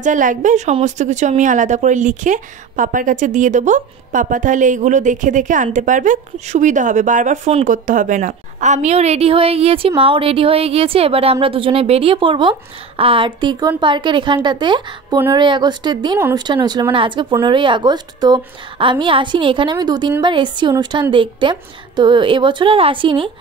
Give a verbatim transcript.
যা লাগবে সমস্ত কিছু আমি আলাদা করে লিখে পাপার কাছে দিয়ে দেবো। পাপা তাহলে এইগুলো দেখে দেখে আনতে পারবে, সুবিধা হবে, বারবার ফোন করতে হবে না। আমিও রেডি হয়ে গিয়েছি, মাও রেডি হয়ে গিয়েছে, এবারে আমরা দুজনে বেরিয়ে পড়বো। আর তির্কন পার্কের এখানটাতে পনেরোই আগস্টের দিন অনুষ্ঠান হয়েছিল, মানে আজকে পনেরোই আগস্ট। তো আমি আসিনি এখানে, আমি দু তিনবার এসেছি অনুষ্ঠান দেখতে, তো এবছর আর আসিনি।